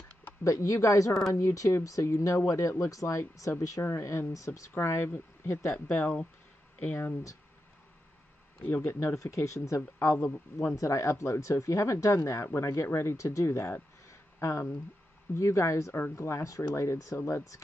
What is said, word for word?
But you guys are on YouTube, so you know what it looks like. So be sure and subscribe, hit that bell, and you'll get notifications of all the ones that I upload. So if you haven't done that, when I get ready to do that, um, you guys are glass related, so let's